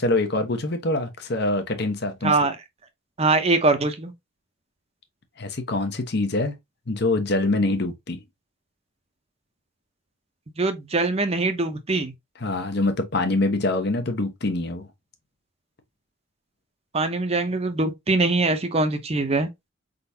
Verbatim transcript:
चलो एक और पूछो फिर थोड़ा स- कठिन सा तुमसे। हाँ हाँ, एक और पूछ लो। ऐसी कौन सी चीज है जो जल में नहीं डूबती? जो जल में नहीं डूबती? हाँ, जो मतलब पानी में भी जाओगे ना तो डूबती नहीं है वो। पानी में जाएंगे तो डूबती नहीं है, ऐसी कौन सी चीज है?